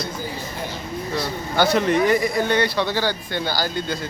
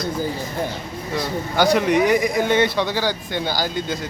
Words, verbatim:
আসলে এর লেগে সদকের আইছেন আইলি দেশে